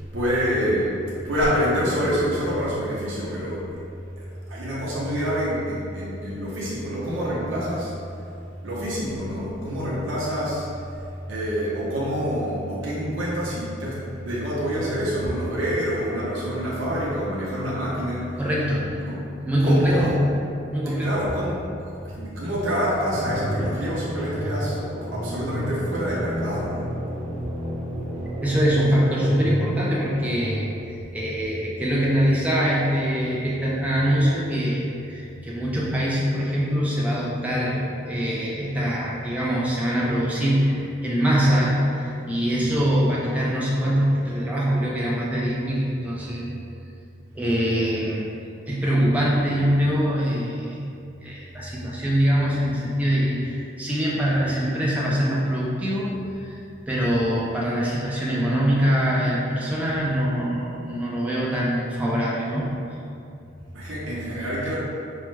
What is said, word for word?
puede, puede aprender sobre eso, eso para su beneficio, pero hay una cosa muy grave en, en, en lo físico, ¿no? ¿Cómo reemplazas lo físico, ¿no? ¿Cómo reemplazas eh, o cómo, o qué encuentras si te dedicas todavía a hacer eso, un obrero, una persona en una fábrica, o manejar una máquina? Correcto, muy complejo, muy complejo. Claro, ¿cómo, cómo te adaptas a esa tecnología o simplemente quedas absolutamente fuera del mercado? Eso es un factor súper importante porque eh, que es lo que analizaba este, este anuncio, que, que en muchos países, por ejemplo, se va a adoptar, eh, esta, digamos, se van a producir en masa y eso va a quitar no sé cuántos puestos de trabajo, creo que eran más de diez mil. Entonces, eh, es preocupante, yo creo, eh, eh, la situación, digamos, en el sentido de que, si bien para las empresas va a ser más productivo, pero para la situación económica de las personas no, no lo veo tan favorable, ¿no? En general,